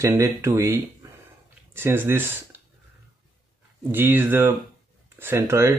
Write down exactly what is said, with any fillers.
extended to E. Since this G is the centroid,